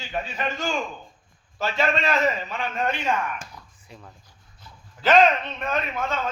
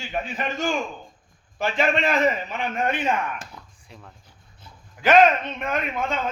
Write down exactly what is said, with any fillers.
ગાડી છાડ દઉં તો હજાર બન્યા છે મારા મેળીના જય હું મેળી માતા